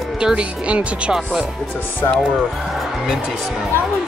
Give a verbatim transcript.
dirty into chocolate. It's a sour, minty smell.